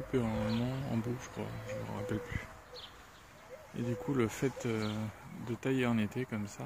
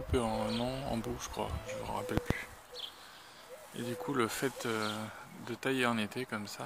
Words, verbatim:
coupé en non, en bout je crois, je me rappelle plus. Et du coup le fait de tailler en été comme ça,